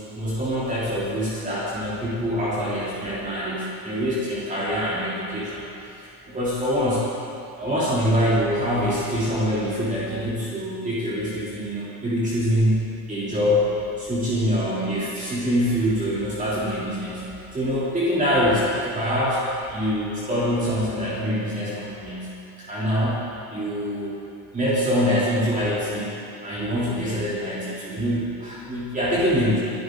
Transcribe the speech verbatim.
most common types of risks that you know people actually experience now is the risk in career and education. Because for once, uh, once in a while you will have a situation where you feel like you need to take a risk between you know maybe choosing a job, switching um, a switching field, or you know starting a business. So you know taking that risk, perhaps you studied something like maybe business management, and now you met someone that's into I T and you want to get started in I T. So you know you are taking the risk.